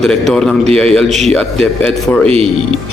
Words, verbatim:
Direktor ng D I L G at DepEd four A.